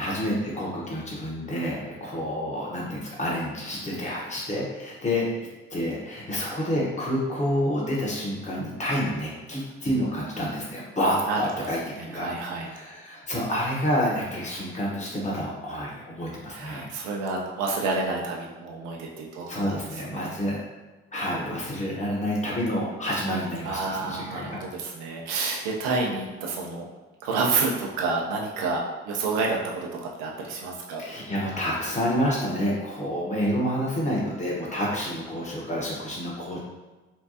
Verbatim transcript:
初めて航空機を自分で、こう、なんていうんですか、アレンジして手配して、で、行って、で、そこで空港を出た瞬間にタイの熱気っていうのを感じたんですね。バーッとあったかいっていうか。はいはい。そう、あれがやっぱり瞬間としてまだ、はい、覚えてますね。それが忘れられない旅の思い出っていうと、そうですね。まず、はい、忘れられない旅の始まりになりました、その瞬ああ、なるほど間が。ですね。で、タイに行ったそのトラブルとか何か予想外だったこととかってあったりしますか？いや、もうたくさんありましたね。こう、英語も話せないので、もうタクシーの交渉から食事のこ